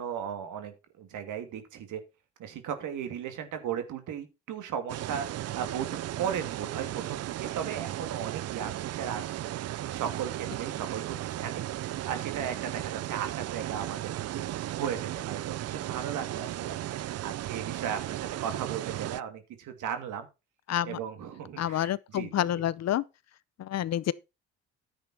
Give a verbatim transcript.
অ অনেক জায়গায় দেখছি যে শিক্ষকরা এই রিলেশনটা গড়ে তুলতে একটু সমস্যা আ বোধ করেন বোধহয় প্রথম দিকে। তবে এখনো অনেক ইয়াং টিচার আছে সকল ক্ষেত্রেই সকল প্রতিষ্ঠানে। আর সেটা একটা দেখা যাচ্ছে আশার জায়গা আমাদের হয়ে যেতে পারে। তো ভীষণ ভালো লাগলো আসলে আজকে এই বিষয়ে আপনার সাথে কথা বলতে পেরে অনেক কিছু জানলাম আমা এবং আমারও জি, খুব জি, ভালো জি। লাগলো। আ নিজে